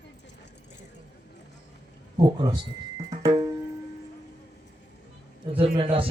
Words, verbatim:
पोकळ असतात. जर मेंढा